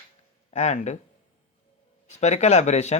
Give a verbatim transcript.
and spherical aberration